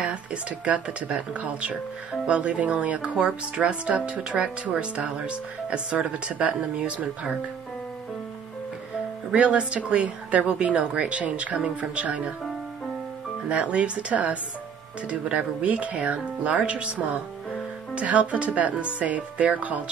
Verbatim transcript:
path is to gut the Tibetan culture, while leaving only a corpse dressed up to attract tourist dollars as sort of a Tibetan amusement park. Realistically, there will be no great change coming from China, and that leaves it to us to do whatever we can, large or small, to help the Tibetans save their culture.